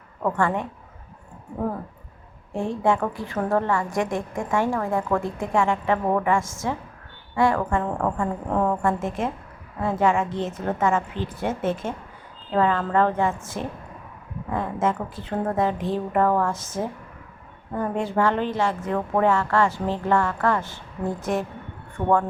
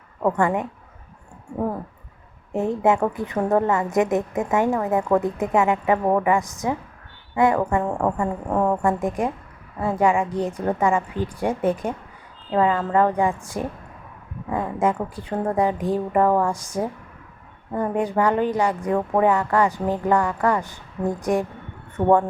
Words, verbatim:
ওখানে। হুম এই দেখো কি সুন্দর লাগছে দেখতে, তাই না? ওই দেখো ওদিক থেকে আর একটা বোট আসছে, হ্যাঁ ওখান ওখান ওখান থেকে যারা গিয়েছিল তারা ফিরছে দেখে। এবার আমরাও যাচ্ছি, হ্যাঁ দেখো কী সুন্দর, দেখো ঢেউটাও আসছে, হ্যাঁ বেশ ভালোই লাগছে। ওপরে আকাশ, মেঘলা আকাশ, নিচে সুবর্ণ